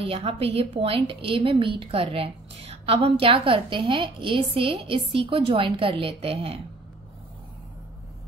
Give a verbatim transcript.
यहाँ पे ये पॉइंट ए में मीट कर रहे हैं। अब हम क्या करते हैं, ए से इस सी को ज्वाइन कर लेते हैं।